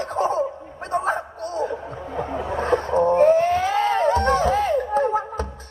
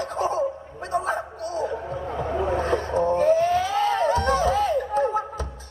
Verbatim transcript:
ไม่ต้องรักกูโอ้